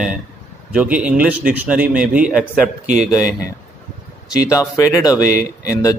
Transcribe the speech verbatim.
हैं जो कि इंग्लिश डिक्शनरी में भी एक्सेप्ट किए गए हैं। चीता फेडेड अवे इन द